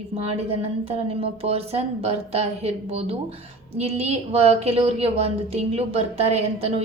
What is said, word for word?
ಮಾಡಿದ ನಂತರ ನಿಮ್ಮ ಪರ್ಸನ್ ಬರ್ತಾ ಇರ್ಬೋದು. ಇಲ್ಲಿ ವ ಕೆಲವರಿಗೆ ಒಂದು ತಿಂಗಳು ಬರ್ತಾರೆ ಅಂತಲೂ